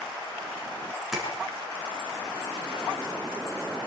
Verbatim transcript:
(no speech)